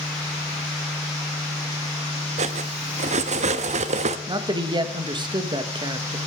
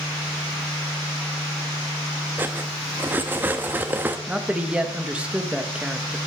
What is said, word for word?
Not that he yet understood that character.